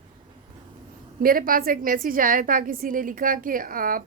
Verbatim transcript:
मेरे पास एक मैसेज आया था, किसी ने लिखा कि आप